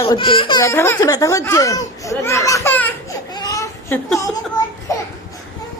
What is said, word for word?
ব্যথা করছে ব্যথা করছে